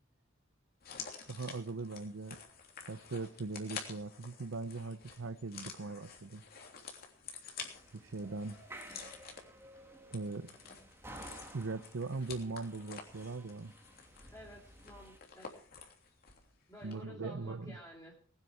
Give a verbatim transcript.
Daha azalır bence. Başka türlere geçiyor artık. Çünkü bence artık herkes bıkmaya başladı. Bu şeyden. Ee, rap diyor ama böyle mumble rap diyorlar ya. Evet, mumble. Böyle orada olmak yani.